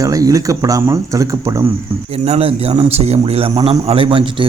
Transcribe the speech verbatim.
இழுக்கப்படாமல் தடுக்கப்படும். என்னால் தியானம் செய்ய முடியல, மனம் அலைபாஞ்சிட்டு